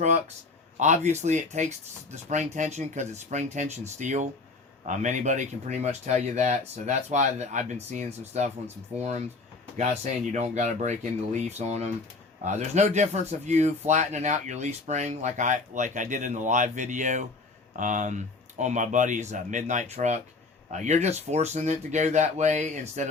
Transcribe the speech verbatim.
trucks. Obviously, it takes the spring tension because it's spring tension steel. Um, anybody can pretty much tell you that. So that's why the, I've been seeing some stuff on some forums. Guys saying you don't got to break into leafs on them. Uh, there's no difference if you flattening out your leaf spring like I like I did in the live video um, on my buddy's uh, Midnight truck. Uh, you're just forcing it to go that way instead of